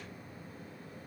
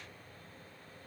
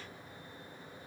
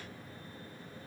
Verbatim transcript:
(no speech)